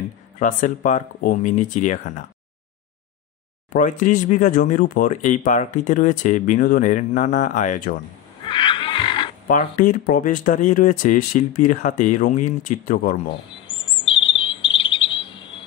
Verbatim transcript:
Rasel park ও mini চিড়িয়াখানা। পঁয়ত্রিশ বিঘা জমির উপর এই পার্কটিতে রয়েছে বিনোদনের নানা আয়োজন। পার্কটির প্রবেশদ্বারেই রয়েছে শিল্পীর হাতে রঙিন চিত্রকর্ম।